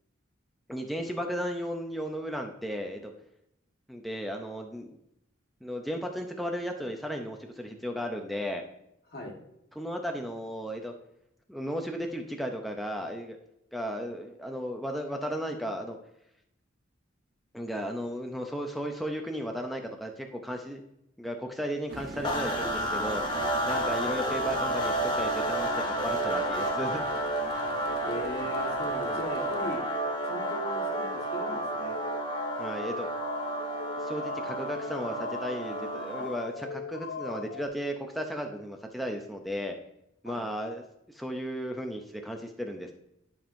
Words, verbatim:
に原子爆弾用のウランって、えっと、で、あの、の原発に使われるやつよりさらに濃縮する必要があるんで、はい、そのあたりの、えっと、濃縮できる機械とかが、があの渡らないか、あのがあのそうそう、そういう国に渡らないかとか、結構監視が国際的に監視されてたりするんですけど、なんかいろいろペーパーカンパニー作ったりして、頼んでかっぱらったらしいです。えー、そうなんですね。やっぱり、ちゃんとそういうのしてるんですね。はい、えっと。正直、核拡散は避けたい、核拡散はできるだけ国際社会にも避けたいですので、まあ、そういうふうにして監視してるんです。